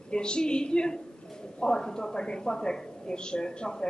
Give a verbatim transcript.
És így alakítottak egy patek és csapter